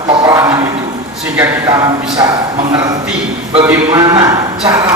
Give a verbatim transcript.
peperangan itu, sehingga kita bisa mengerti bagaimana cara